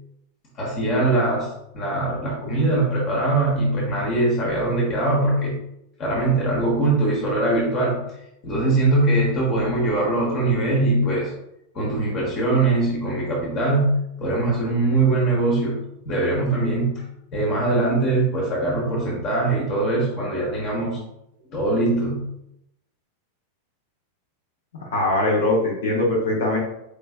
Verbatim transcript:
hacía las, la- las comidas, las preparaba y pues nadie sabía dónde quedaba porque claramente era algo oculto y solo era virtual. Entonces siento que esto podemos llevarlo a otro nivel y pues con tus inversiones y con mi capital podremos hacer un muy buen negocio. Deberemos también eh, más adelante pues sacar los porcentajes y todo eso cuando ya tengamos todo listo. Ah, vale, bro, te entiendo perfectamente.